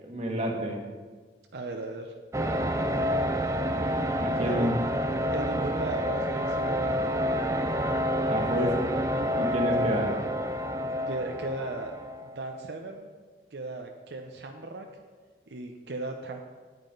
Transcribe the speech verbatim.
Me late. A ver, a ver. Aquí en, en ninguna, ¿y quiénes quedan? Queda, queda Dan Severn, queda Ken Shamrock y queda Tam